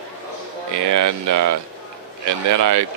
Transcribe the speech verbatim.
and uh, and then I